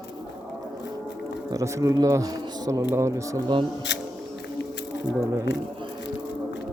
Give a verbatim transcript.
রাসূলুল্লাহ সাল্লাল্লাহু আলাইহি সাল্লাম বলেন,